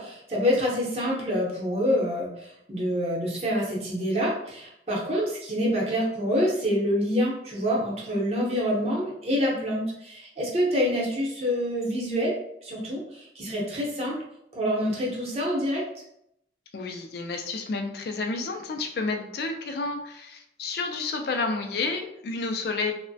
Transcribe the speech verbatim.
Ça peut être assez simple, pour eux, heu, de, heu, de se faire à cette idée-là. Par contre, ce qui n'est pas clair pour eux, c'est le lien, tu vois, entre l'environnement et la plante. Est-ce que tu as une astuce, heu, visuelle, surtout, qui serait très simple pour leur montrer tout ça en direct? Oui, il y a une astuce même très amusante, hein. Tu peux mettre deux grains sur du sopalin mouillé, une au soleil